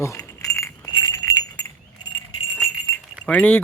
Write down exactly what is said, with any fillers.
Oh. Funny.